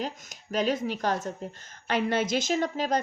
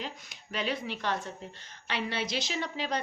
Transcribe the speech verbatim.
Values निकाल सकते हैं। आयनाइजेशन अपने पास